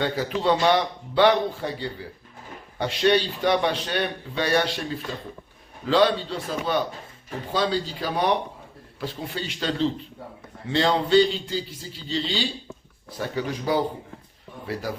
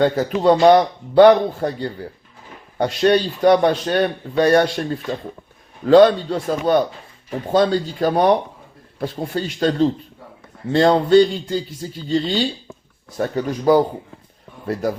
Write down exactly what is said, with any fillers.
והכתוב אמר, ברוך הגבר, אשר יפתח בהשם והיה השם יפתחו. L'homme, il doit savoir, on prend un médicament parce qu'on fait ishtadlut. Mais en vérité, qui c'est qui guérit? C'est Akadosh Baruch Hu.